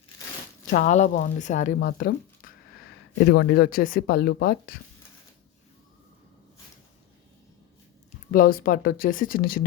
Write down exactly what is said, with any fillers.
చాలా బాగుంది శారీ మాత్రం. ఇదిగోండి, ఇది వచ్చేసి పళ్ళు పార్ట్. బ్లౌజ్ పార్ట్ వచ్చేసి చిన్న చిన్న